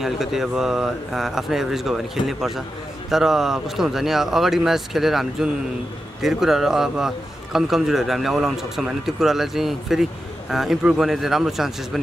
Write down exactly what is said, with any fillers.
अलिकति अब आफ्नो एभरेज गयो भने खेल्नै पर्छ तर कस्तो हुन्छ नि अगाडि म्याच खेलेर हामी जुन धेरै कुराहरू अब कम कमजोरीहरू हामीले औलाउन सक्छौँ हैन त्यो कुरालाई चाहिँ फेरि इम्प्रुभ गर्ने चाहिँ राम्रो चान्सेस पनि